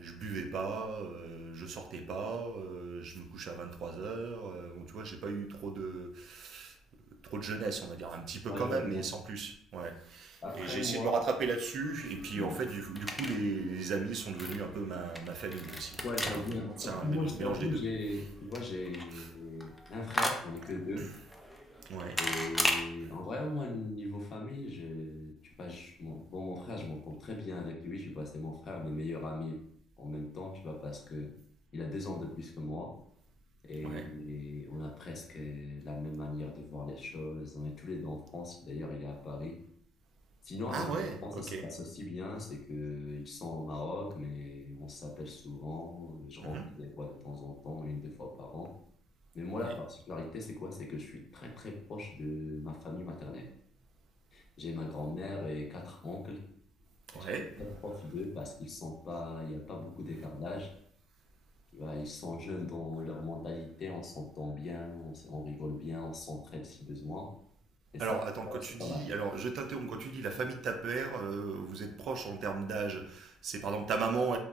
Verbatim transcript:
je buvais pas, euh, je sortais pas, euh, je me couche à vingt-trois heures. Euh, donc tu vois, j'ai pas eu trop de, trop de jeunesse, on va dire. Un petit peu quand ouais, même, ouais. mais sans plus. Ouais. Après, et j'ai essayé moi... de me rattraper là-dessus. Et puis en fait, du, du coup, les, les amis sont devenus un peu ma, ma famille aussi. Ouais, c'est un mélange des deux. J'ai, moi, j'ai un frère, on est que deux. Ouais. Et en vrai, moi, niveau famille, j'ai, tu vois, je, mon, bon, mon frère, je m'entends très bien avec lui. Je vois, c'est mon frère, mes meilleurs amis en même temps, tu vois, parce qu'il a deux ans de plus que moi. Et, ouais. et on a presque la même manière de voir les choses. On est tous les deux en France, d'ailleurs, il est à Paris. Sinon, ah ouais, en France, okay. ça se passe aussi bien, c'est qu'ils sont au Maroc, mais on s'appelle souvent. Je rentre mm-hmm. des fois de temps en temps, une, deux fois par an. Mais moi, la particularité, c'est quoi? C'est que je suis très très proche de ma famille maternelle. J'ai ma grand-mère et quatre oncles. Ouais. Je suis très proche d'eux parce qu'il n'y a pas beaucoup d'écart d'âge. Ils sont jeunes dans leur mentalité, on s'entend bien, on, on rigole bien, on s'entraide si besoin. Et alors, ça, attends, quand tu dis, alors je t'interromps, quand tu dis la famille de ta mère, euh, vous êtes proches en termes d'âge, c'est par exemple ta maman, elle